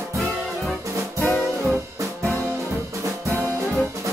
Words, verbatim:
(no speech)